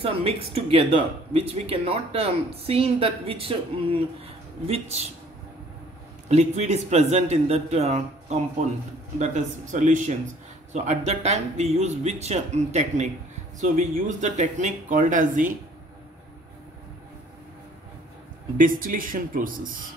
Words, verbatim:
are mixed together, which we cannot um, see in that which um, which liquid is present in that uh, component, that is solutions. So at that time we use which um, technique? So we use the technique called as the distillation process.